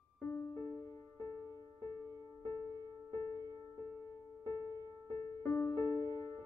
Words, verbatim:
(no speech)